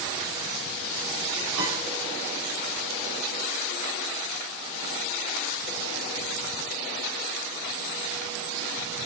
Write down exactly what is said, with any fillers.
(no speech)